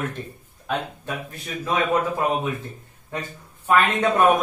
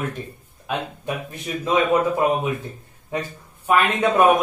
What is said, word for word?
and that we should know about the probability. Next, finding the probability.